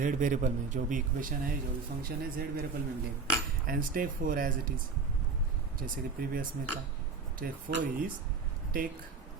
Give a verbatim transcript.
Z variable में, जो भी इक्वेशन है, जो भी फंक्शन है जेड वेरिएबल में मिलेगा। And step four as it is, जैसे कि प्रीवियस में था। Step four is take